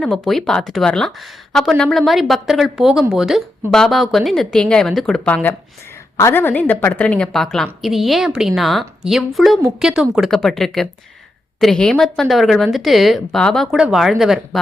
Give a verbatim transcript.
நம்ம போய் பார்த்துட்டு வரலாம். அப்போ நம்மள மாதிரி பக்தர்கள் போகும்போது பாபாவுக்கு வந்து இந்த தேங்காய் வந்து கொடுப்பாங்க. அதை வந்து இந்த படத்துல நீங்க பார்க்கலாம். இது ஏன் அப்படின்னா எவ்வளோ முக்கியத்துவம் கொடுக்கப்பட்டிருக்கு. திரு ஹேமத் பந்த் அவர்கள் வந்துட்டு பாபா கூட வாழ்ந்தவர்.